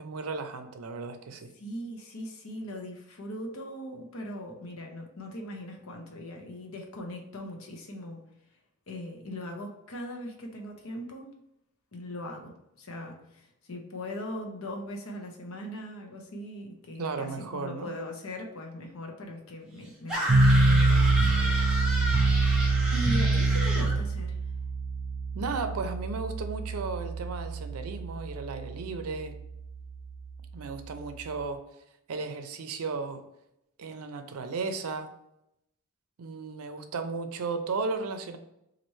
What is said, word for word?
Es muy relajante, la verdad es que sí. Sí, sí, sí, lo disfruto, pero mira, no, no te imaginas cuánto y, y desconecto muchísimo eh, y lo hago cada vez que tengo tiempo, lo hago. O sea, si puedo dos veces a la semana, algo así, que Claro, casi no mejor, lo ¿no? puedo hacer, pues mejor, pero es que me, me fascina, me encanta hacerlo. ¿Y a ti qué te gusta hacer? Nada, pues a mí me gusta mucho el tema del senderismo, ir al aire libre. Me gusta mucho el ejercicio en la naturaleza. Mm, Me gusta mucho todo lo relacionado.